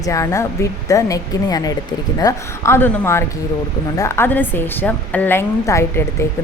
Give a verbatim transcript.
ാണ് വിഡ്ത്ത് നെക്കിന് ഞാൻ എടുത്തിരിക്കുന്നത്, അതൊന്ന് മാർക്ക് ചെയ്ത് കൊടുക്കുന്നുണ്ട്. അതിനുശേഷം ലെങ്ത് ആയിട്ട് എടുത്തേക്കുന്നത്